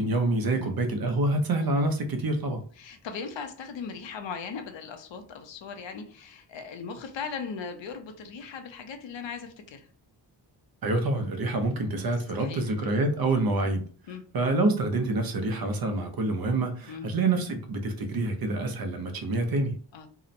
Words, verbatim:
يومي زي كوباية القهوة هتسهّل على نفسِك كتير طبعًا. طب ينفع أستخدم ريحة معيّنة بدل الأصوات أو الصور يعني؟ آآ المُخ فعلًا بيربط الريحة بالحاجات اللي أنا عايزة أفتكرها. أيوه طبعًا، الريحة ممكن تساعد في ربط صحيح. الذكريات أو المواعيد، إمم، فلو استخدمتِ نفس الريحة مثلًا مع كل مهمة، إمم، هتلاقي نفسِك بتفتكريها كده أسهل لمّا تشميها تاني. آه.